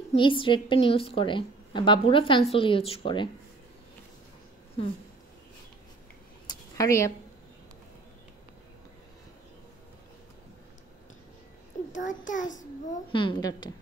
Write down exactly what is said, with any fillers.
miss red pen use করে আর বাবুরা pencil use করে হুম হারি আপ ডট আসবো হুম ডট